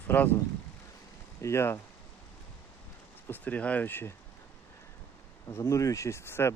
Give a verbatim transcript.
фразу. І я, спостерігаючи, занурюючись в себе,